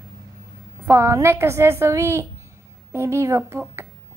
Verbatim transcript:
For neck accessory, maybe we'll put